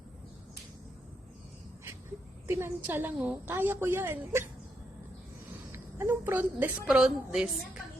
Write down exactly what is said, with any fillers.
Tinansya lang oh. Kaya ko yan. Anong front desk? Front desk.